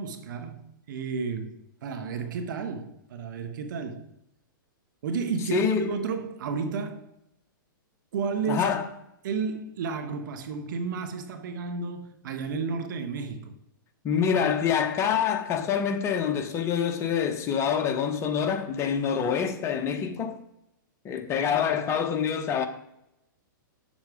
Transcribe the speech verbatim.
buscar eh, para ver qué tal, para ver qué tal. Oye, y qué Sí, otro, ahorita, ¿cuál es ajá. el, la agrupación que más está pegando allá en el norte de México? Mira, de acá, casualmente de donde soy yo, yo soy de Ciudad Obregón, Sonora, del noroeste de México, eh, pegado a Estados Unidos, a